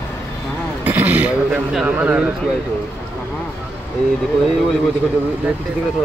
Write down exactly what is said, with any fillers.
ये देखो ये वो देखो देखो देखो